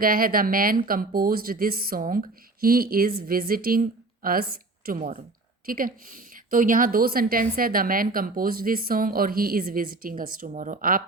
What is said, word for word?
है the man composed this song he is visiting us tomorrow. ठीक है, तो यहाँ दो सेंटेंस है, the man composed this song और he is visiting us tomorrow. आप